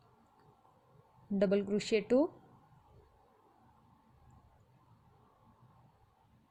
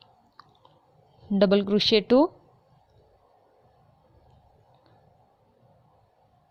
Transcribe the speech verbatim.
double crochet two,